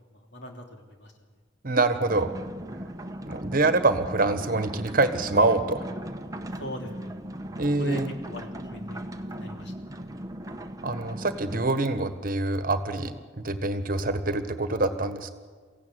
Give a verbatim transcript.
ま、学んだとで思いましたね。なるほど。であればもうフランス語に切り替えてしまおうと。そうですね。えそこで結構え。割と決めてなりました。あの、さっきデュオリンゴっていうアプリで勉強されてるってことだったんですか？